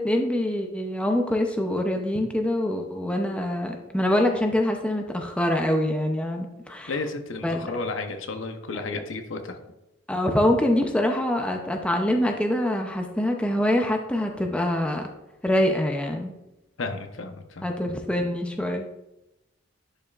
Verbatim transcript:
اتنين بيعوموا كويس وقريبين كده و... وانا ما انا بقول لك عشان كده حاسه اني متاخره قوي يعني يعني لا يا ستي، لا ف... متأخرة ولا حاجة، إن شاء الله كل حاجة هتيجي في وقتها. آه، فممكن دي بصراحه أت- اتعلمها كده، حاساها كهوايه حتى هتبقى رايقه يعني، فاهمك فاهمك فاهمك. هتفصلني شويه.